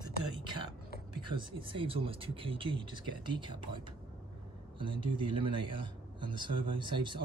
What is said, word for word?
the dirty cap, because it saves almost two kilograms. You just get a decap pipe and then do the eliminator, and the servo saves